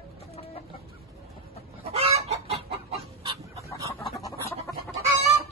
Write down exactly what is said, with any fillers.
(no speech)